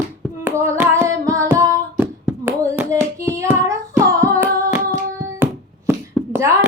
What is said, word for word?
গলায় মালা বললে কি আর হয়, যার